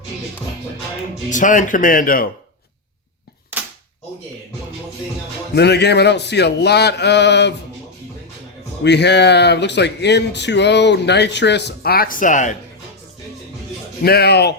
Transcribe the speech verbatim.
Time Commando. Oh yeah. And then again, I don't see a lot of. We have, looks like N two O nitrous oxide. Now,